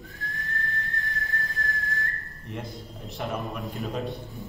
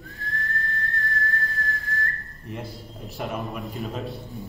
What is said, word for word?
Yes, it's around one kilohertz.